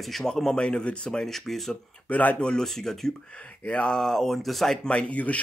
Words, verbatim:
Ich mache immer meine Witze, meine Späße. Bin halt nur ein lustiger Typ. Ja, und das ist halt mein irischer